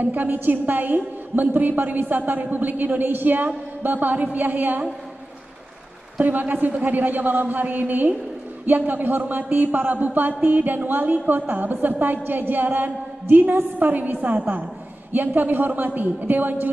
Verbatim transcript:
Dan kami cintai Menteri Pariwisata Republik Indonesia, Bapak Arief Yahya. Terima kasih untuk hadirannya malam hari ini. Yang kami hormati para Bupati dan Wali Kota beserta jajaran Dinas Pariwisata. Yang kami hormati Dewan Juri